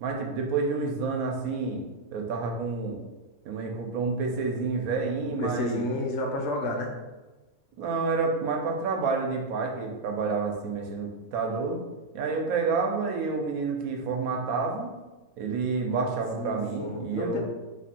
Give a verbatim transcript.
Mas, tipo, depois de uns anos assim, eu tava com. Minha mãe comprou um PCzinho velhinho, mas. PCzinho já pra jogar, né? Não, era mais para trabalho de pai, que ele trabalhava assim, mexendo no computador. E aí eu pegava e o menino que formatava, ele baixava para mim. E eu,